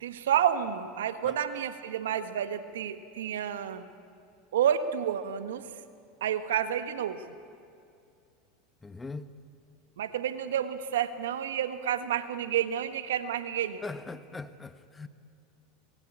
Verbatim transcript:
Tive só um. Aí quando a minha filha mais velha tinha oito anos, aí eu casei de novo. Uhum. Mas também não deu muito certo não, e eu não caso mais com ninguém não, e nem quero mais ninguém não.